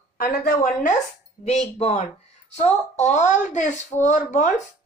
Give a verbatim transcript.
Another one is weak bond. So all these four bonds